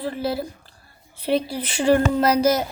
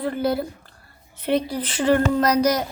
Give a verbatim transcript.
Özür dilerim. Sürekli düşürüyorum ben de.